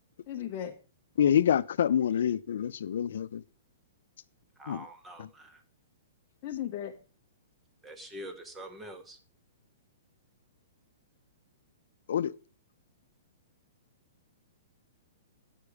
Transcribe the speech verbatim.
He'll be back. Yeah, he got cut more than anything. That shit really happened. I don't know, man. He'll be back. That shield is something else. Hold it.